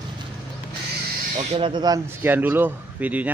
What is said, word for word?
Oke lah teman, sekian dulu videonya.